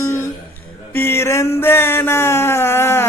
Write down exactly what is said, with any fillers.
பிறந்த